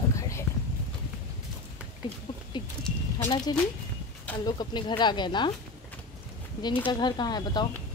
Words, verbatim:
का घर है। टिकपुक टिकपुक है ना जेनी? हम लोग अपने घर आ गए ना। जेनी का घर कहाँ है बताओ?